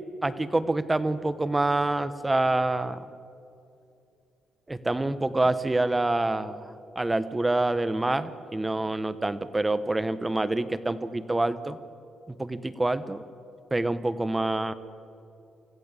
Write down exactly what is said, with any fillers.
aquí como que estamos un poco más a, estamos un poco así a la, a la altura del mar y no, no tanto, pero por ejemplo Madrid, que está un poquito alto, un poquitico alto, pega un poco más